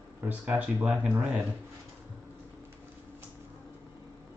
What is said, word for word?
for Scotchy Black and Red.